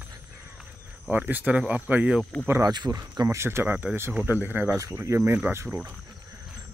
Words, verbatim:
और इस तरफ आपका ये ऊपर राजपुर कमर्शियल चला जाता है, जैसे होटल दिख रहे हैं राजपुर, ये मेन राजपुर रोड।